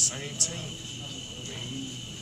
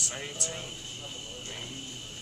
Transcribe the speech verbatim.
Same team.